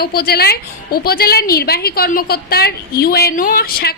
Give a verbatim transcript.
উপজেলায় উপজেলা নির্বাহী কর্মকর্তার ইউএনও শাখা